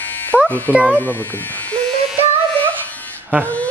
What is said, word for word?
Bulutun ağzına bakın. Heh.